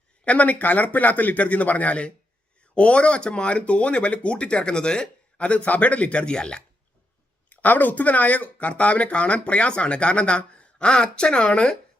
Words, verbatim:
എന്നാൽ ഈ കലർപ്പില്ലാത്ത ലിറ്റർജി എന്ന് പറഞ്ഞാൽ ഓരോ അച്ഛന്മാരും തോന്നിയ പോലെ കൂട്ടിച്ചേർക്കുന്നത് അത് സഭയുടെ ലിറ്റർജി അല്ല. അവിടെ ഉത്ഥിതനായ കർത്താവിനെ കാണാൻ പ്രയാസമാണ്. കാരണം എന്താ, ആ അച്ഛനാണ്